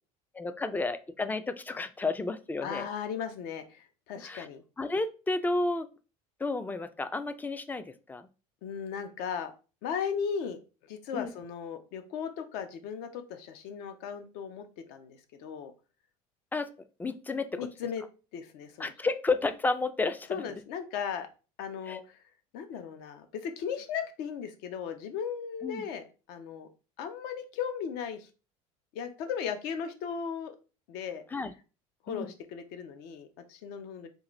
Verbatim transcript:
えの数がいかない時とかってありますよね。ああ、ありますね。確かに。あれってどうどう思いますか？あんま気にしないですか？うん、なんか、前に実はうん。その旅行とか自分が撮った写真のアカウントを持ってたんですけど、あ、みっつめってこみっつめとですか？ですね、あ、そう。結構たくさん持ってらっしゃそうなんです。るんです。なんか、あの、なんだろうな、別に気にしなくていいんですけど、自分うん。で、あの、あんまり興味ないひや例えば野球の人ではい。フォローしうん。てくれてるのに、私ののぬ